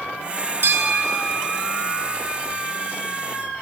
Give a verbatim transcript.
(no speech)